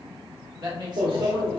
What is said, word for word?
That makes it